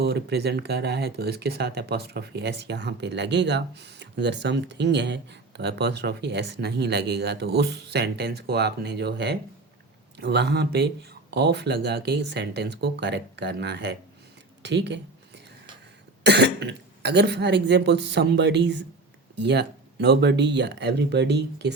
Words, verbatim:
को रिप्रेजेंट कर रहा है तो इसके साथ एपोस्ट्रॉफी एस यहाँ पे लगेगा। अगर समथिंग है तो एपोस्ट्रॉफी एस नहीं लगेगा। तो उस सेंटेंस को आपने जो है वहाँ पे ऑफ लगा के सेंटेंस को करेक्ट करना है, ठीक है। अगर फॉर एग्जांपल समबडीज या नोबडी या एवरीबडी के